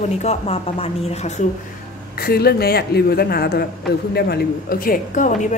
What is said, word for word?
วันนี้ก็มาประมาณนี้นะคะคือคือเรื่องนี้อยากรีวิวตั้งนานแล้วแต่แบบเออเพิ่งได้มารีวิวโอเคก็วันนี้ไป